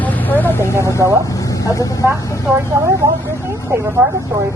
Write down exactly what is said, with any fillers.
Birthday never go up. As a master storyteller, Walt Disney's favorite part of the story.